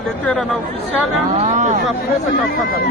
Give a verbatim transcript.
Lettera na ufficiale ah. e fa presa che ha fatto